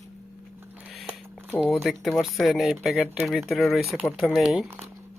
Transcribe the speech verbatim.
তো দেখতে পাচ্ছেন এই প্যাকেটটির ভিতরে রয়েছে প্রথমেই